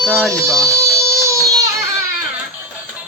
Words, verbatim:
Galiba.